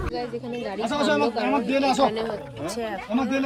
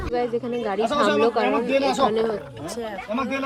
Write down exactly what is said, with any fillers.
guys এখানে গাড়ি থামলো কারণ এখানে হচ্ছে